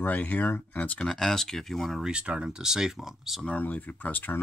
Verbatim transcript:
right here, and it's going to ask you if you want to restart into safe mode. So normally if you press turn